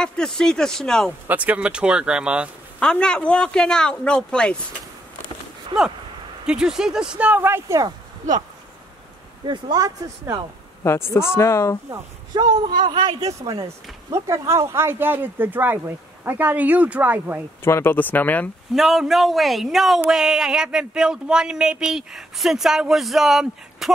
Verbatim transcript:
I have to see the snow. Let's give him a tour, Grandma. I'm not walking out no place. Look, did you see the snow right there? Look, there's lots of snow. That's the snow. snow. Show them how high this one is. Look at how high that is, the driveway. I got a huge driveway. Do you want to build a snowman? No, no way. No way. I haven't built one maybe since I was um, twelve.